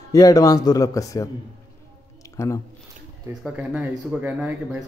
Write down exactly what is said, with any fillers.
ये एडवांस दुर्लभ कश्यप है ना। तो इसका कहना है, यीशु का कहना है कि भाई